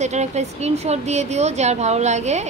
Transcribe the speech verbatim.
এটার একটা স্ক্রিনশট দিয়ে দিও যার ভালো লাগে।